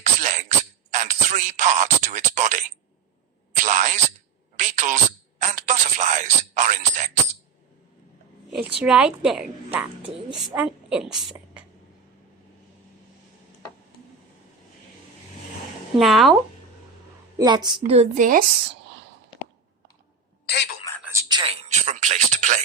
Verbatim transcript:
six legs and three parts to its body. Flies, beetles, and butterflies are insects. It's right there, that is an insect. Now, let's do this. Table manners change from place to place.